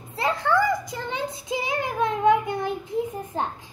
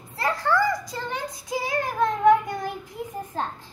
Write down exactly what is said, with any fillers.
So how children today we're going to work on a piece of sock.